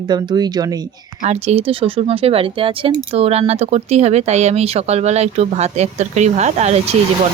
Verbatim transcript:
একদম দুইজনেই। আর যেহেতু শ্বশুরমশাই বাড়িতে আছেন তো রান্না তো করতেই হবে, তাই আমি সকালবেলা একটু ভাত এক তরকারি ভাত আর হচ্ছে এই যে